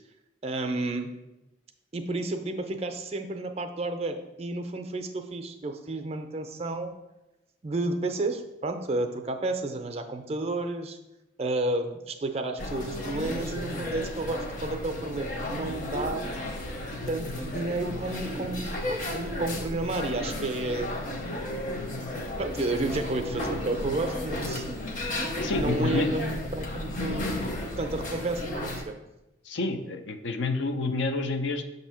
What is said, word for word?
Um, e por isso eu pedi para ficar sempre na parte do hardware. E no fundo foi isso que eu fiz. Eu fiz manutenção de, de P Cs, pronto, a trocar peças, arranjar computadores, uh, explicar às pessoas os problemas, e é isso que eu gosto. Qual é que é o problema? Não dá tanto dinheiro como, como, como programar, e acho que é... Pronto, eu vi o que é que eu ia fazer, que é o que eu gosto, mas... Sim, não é tanta recompensa. Sim, infelizmente o dinheiro hoje em dia